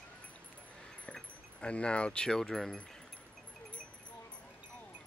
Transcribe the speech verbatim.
And now children